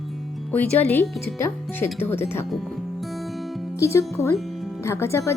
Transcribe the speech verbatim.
ওই জলেই কিছুটা সেদ্ধ হতে থাকুক। কিছুক্ষণ ঢাকা চাপা